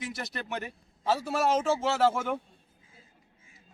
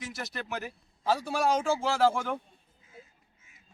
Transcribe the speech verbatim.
तीनच्या स्टेप मध्ये. आता तुम्हाला आउट ऑफ गोळा दाखवतो.